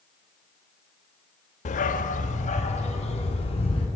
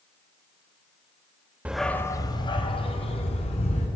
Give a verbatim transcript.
(no speech)